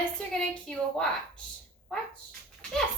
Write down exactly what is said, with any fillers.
Next, you're gonna cue a watch. Watch. Yes.